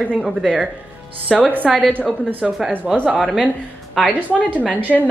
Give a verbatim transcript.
everything over there. So excited to open the sofa as well as the ottoman. I just wanted to mention